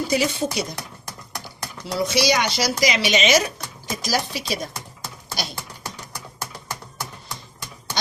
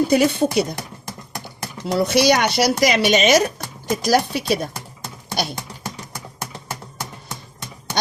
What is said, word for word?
تلفه كده. الملوخيه عشان تعمل عرق تتلف كده اهي.